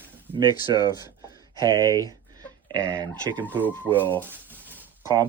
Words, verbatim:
mix of hay and chicken poop will